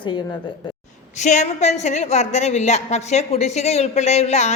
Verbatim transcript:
ചെയ്യുന്നത്. ക്ഷേമ പെൻഷനിൽ വർധനവില്ല. പക്ഷേ കുടിശ്ശികയുൾപ്പെടെയുള്ള